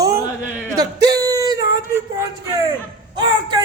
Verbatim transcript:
इधर तीन आदमी पहुंच गए। ओके